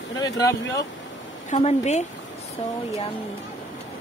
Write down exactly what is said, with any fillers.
Can I make crabs, Bill? Come on, be so yummy.